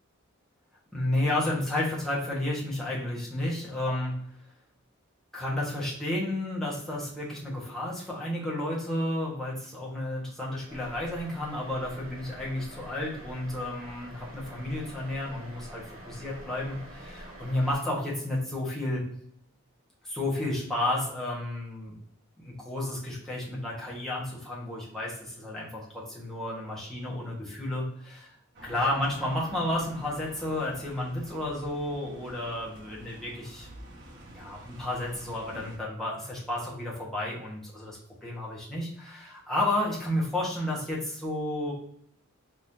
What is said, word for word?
Ne, also im Zeitvertreib verliere ich mich eigentlich nicht. Ähm, kann das verstehen, dass das wirklich 'ne Gefahr ist für einige Leute, weil's auch 'ne interessante Spielerei sein kann, aber dafür bin ich eigentlich zu alt und, ähm, habe 'ne Familie zu ernähren und muss halt fokussiert bleiben. Und mir macht's auch jetzt nicht so viel so viel Spaß, ähm, 'n großes Gespräch mit 'ner K I anzufangen, wo ich weiß, das ist halt einfach trotzdem nur 'ne Maschine ohne Gefühle. Klar, manchmal macht man was, 'n paar Sätze, erzählt mal 'n Witz oder so oder wenn der wirklich ja, 'n paar Sätze so, aber dann dann war ist der Spaß auch wieder vorbei und also, das Problem habe ich nicht. Aber ich kann mir vorstellen, dass jetzt so